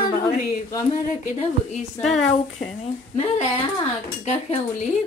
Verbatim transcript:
მიყვა, მაგრამ კიდევ ის. და რა უქენი? მე რა, გახეული